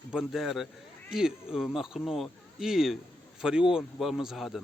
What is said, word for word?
Бандера, і Махно, і Фаріон вами згаданий.